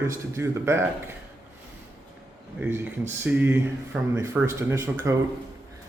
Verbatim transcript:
is to do the back. As you can see from the first initial coat,